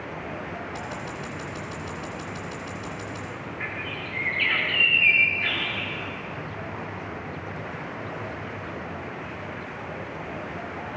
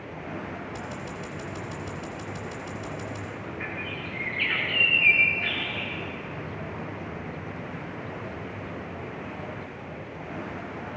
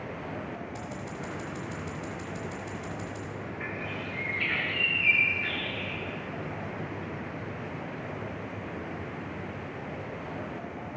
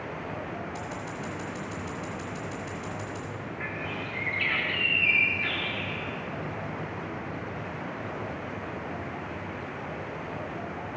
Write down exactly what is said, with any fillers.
(no speech)